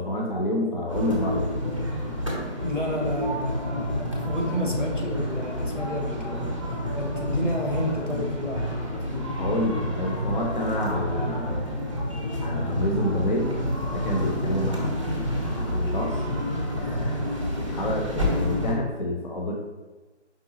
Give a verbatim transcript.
طبعا عليهم فقلنا بعض. لا لا لا ودي ما سمعتش الاسماء دي قبل كده، تدينا هنت طيب كده. هقول اتفرجت انا على على بريزون بريك، ده كان بيتكلم عن شخص حاول ينتهك في قضية